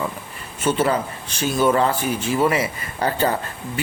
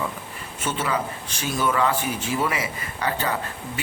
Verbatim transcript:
সুতরাং সিংহ রাশির জীবনে একটা